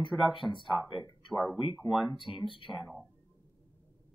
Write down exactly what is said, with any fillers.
Introductions topic to our Week one Teams channel.